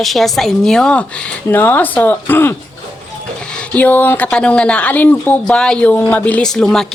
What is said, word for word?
share sa inyo, no? So yung katanungan na alin po ba yung mabilis lumaki